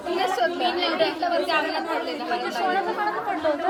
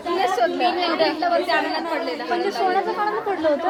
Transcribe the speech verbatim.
पडलेलं